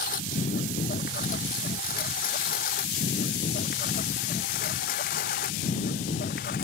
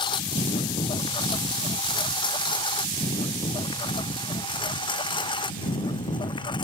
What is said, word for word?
(no speech)